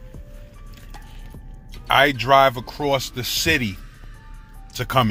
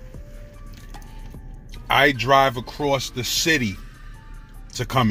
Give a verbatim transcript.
I drive across the city to come